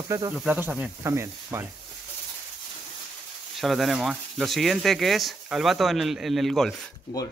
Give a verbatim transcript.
¿Los platos? Los platos también. También, vale. Ya lo tenemos, ¿eh? Lo siguiente que es Albato en el, en el golf. Golf.